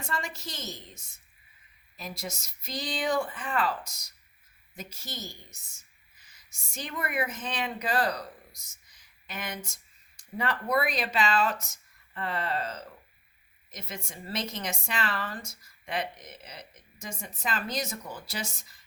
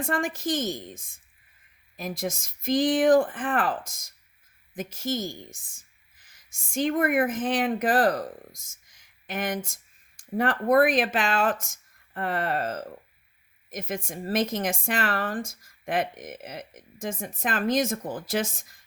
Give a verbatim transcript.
on the keys and just feel out the keys. See where your hand goes and not worry about uh, if it's making a sound that doesn't sound musical. Just